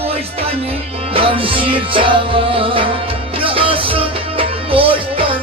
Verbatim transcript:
boş tane, hamşir çava.